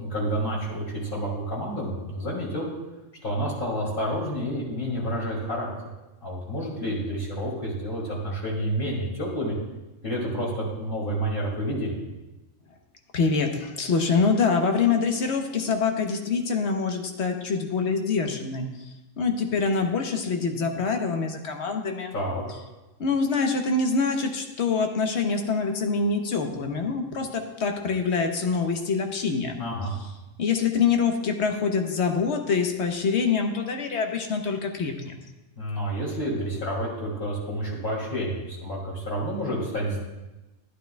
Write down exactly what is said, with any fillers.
Когда начал учить собаку командам, заметил, что она стала осторожнее и менее выражает характер. А вот может ли дрессировка сделать отношения менее теплыми, или это просто новая манера поведения? Привет. Слушай, ну да, во время дрессировки собака действительно может стать чуть более сдержанной. Ну, теперь она больше следит за правилами, за командами. Так. Ну, знаешь, это не значит, что отношения становятся менее теплыми. Ну, просто так проявляется новый стиль общения. Ага. Если тренировки проходят с заботой и с поощрением, то доверие обычно только крепнет. Но если дрессировать только с помощью поощрения, собака все равно может стать